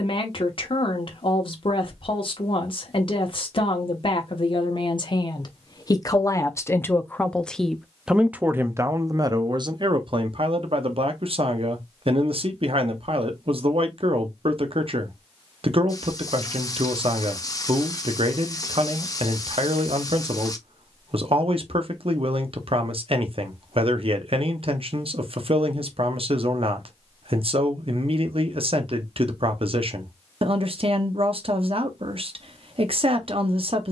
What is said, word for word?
The magter turned, Ulf's breath pulsed once, and death stung the back of the other man's hand. He collapsed into a crumpled heap. Coming toward him down the meadow was an aeroplane piloted by the Black Usanga, and in the seat behind the pilot was the white girl, Bertha Kircher. The girl put the question to Usanga, who, degraded, cunning, and entirely unprincipled, was always perfectly willing to promise anything, whether he had any intentions of fulfilling his promises or not, and so immediately assented to the proposition. I understand Rostov's outburst, except on the supposition